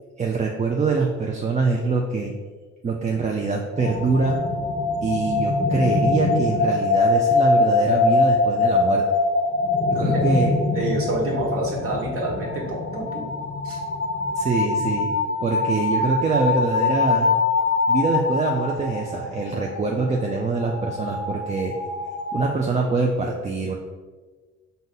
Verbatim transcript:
El recuerdo de las personas es lo que, lo que en realidad perdura y yo creería que en realidad esa es la verdadera vida después de la muerte. Yo creo Ok. que Eh, esa última frase está literalmente pum, pum, pum. sí, sí, porque yo creo que la verdadera vida después de la muerte es esa, el recuerdo que tenemos de las personas, porque una persona puede partir,